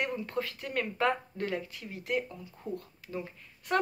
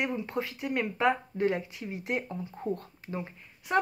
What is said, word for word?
vous ne profitez même pas de l'activité en cours. Donc,